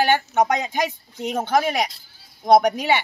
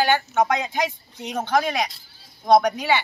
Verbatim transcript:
แล้วต่อไปอยากใช้สีของเขานี่แหละงอกแบบนี้แหละ